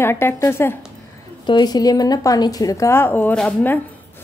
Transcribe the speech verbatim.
यहाँ ट्रैक्टर से, तो इसलिए मैंने पानी छिड़का और अब मैं